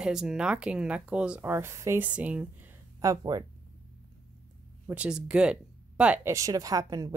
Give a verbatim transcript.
his knocking knuckles are facing upward, which is good, but it should have happened